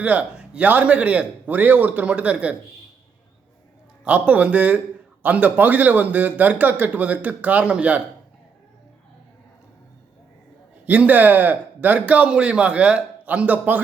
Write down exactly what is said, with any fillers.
யாருமே கிடையாது, ஒரே ஒருத்தர் மட்டும்தான் இருக்கார். அப்போ வந்து அந்த பகுதியில் வந்து தர்கா கட்டுவதற்கு காரணம் யார்? இந்த தர்கா மூலியமாக அந்த பகுதி